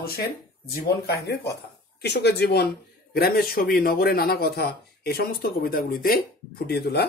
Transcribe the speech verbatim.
মানুষের জীবন কাহিনীর কথা, কৃষকের জীবন, গ্রামের ছবি, নগরের নানা কথা, এই সমস্ত কবিতাগুলিতে ফুটিয়ে তোলা